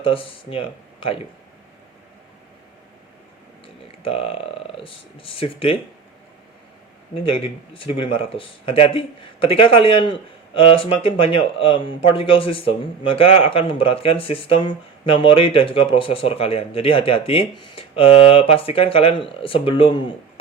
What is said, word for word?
atasnya kayu. Kita shift D. Ini jadi seribu lima ratus. Hati-hati, ketika kalian uh, semakin banyak um, particle system, maka akan memberatkan sistem memori dan juga prosesor kalian. Jadi hati-hati, uh, pastikan kalian sebelum